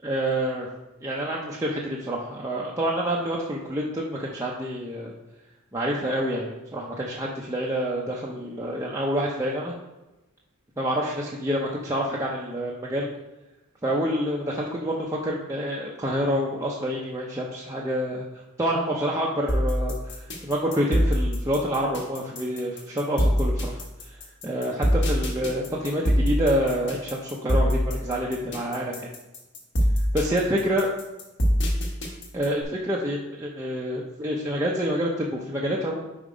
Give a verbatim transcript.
آآ يعني أنا عندي مشكلة في الحتّة دي بصراحة. آآ طبعًا أنا قبل ما أدخل كلية الطب ما كانش عندي معرفة أوي يعني، بصراحة ما كانش حد في العيلة دخل يعني أنا أول واحد في العيلة أنا، فما أعرفش ناس كتيرة، ما كنتش أعرف حاجة عن ال المجال. فأول ما دخلت كنت برضه مفكّر إن القاهرة والقصر العيني وعين شمس حاجة طبعًا هم بصراحة أكبر هم أكبر كليتين في ال في الوطن العربي عمومًا في في الشرق الأوسط كلّه بصراحة. آآ حتى في التقييمات الجديدة عين شمس والقاهرة واخدين مراكز عالية جدًا على العالم يعني. بس هي الفكرة آآ الفكرة في إن إن في في مجال زي مجال الطب وفي المجالات عمومًا